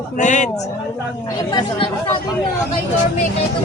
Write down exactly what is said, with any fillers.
Friends.